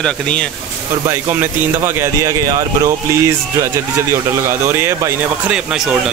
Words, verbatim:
रख दी हैं और भाई को हमने तीन दफ़ा कह दिया कि यार ब्रो प्लीज़ जो है जल्दी जल्दी ऑर्डर लगा दो और ये भाई ने वखरे अपना शॉट डाला।